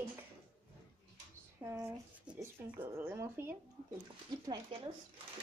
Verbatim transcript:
So just sprinkle a little more for you. Eat my fellows.